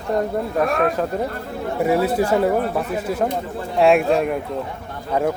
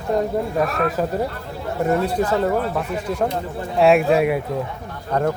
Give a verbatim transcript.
আসবেন রাজশাহী সদরে rail station এবং বাস স্টেশন এক জায়গায়। আর